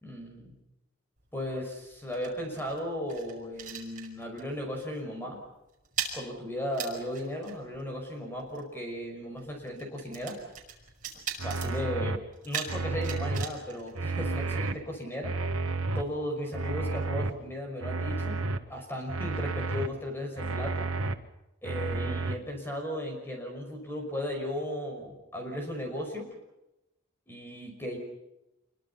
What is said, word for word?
Mm, pues había pensado en abrir un negocio de mi mamá. Cuando tuviera yo dinero, abrir un negocio de mi mamá porque mi mamá es una excelente cocinera. Así de, no es porque sea mi mamá ni nada, pero es una excelente cocinera. Todos mis amigos que han probado su comida me lo han dicho. Hasta han repetido dos o tres veces el plato. Eh, y he pensado en que en algún futuro pueda yo abrir su negocio y que